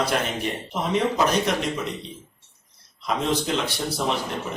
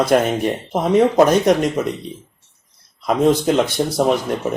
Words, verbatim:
चाहेंगे तो हमें वो पढ़ाई करनी पड़ेगी, हमें उसके लक्षण समझने पड़ेंगे।